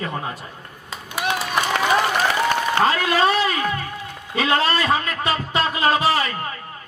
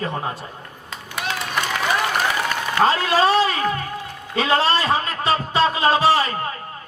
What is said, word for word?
होना चाहिए। हमारी लड़ाई ये लड़ाई हमने तब तक लड़वाई